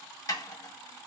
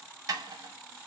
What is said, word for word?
(no speech)